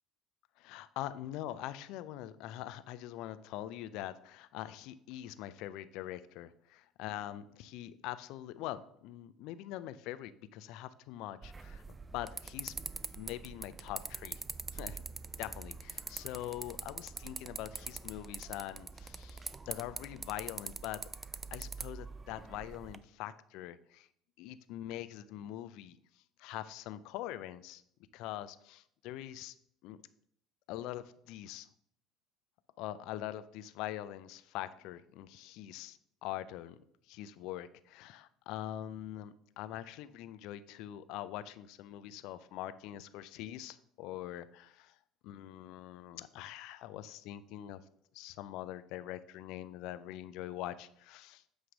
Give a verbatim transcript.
Uh, no, actually, I want to. Uh, I just want to tell you that uh, he is my favorite director. Um, he absolutely, well, mm, maybe not my favorite because I have too much, but he's maybe in my top three, definitely. So I was thinking about his movies and that are really violent, but I suppose that that violent factor it makes the movie have some coherence because there is mm, a lot of this uh, a lot of this violence factor in his art and his work. Um, I'm actually really enjoy to uh, watching some movies of Martin Scorsese or um, I was thinking of some other director name that I really enjoy watch.